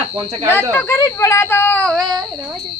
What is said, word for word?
phone છે કાઢો તો કરી જ પડા તો હવે